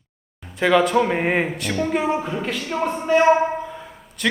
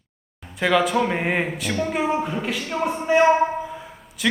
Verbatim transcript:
제가 처음에 직원 교육은 그렇게 신경을 쓰네요.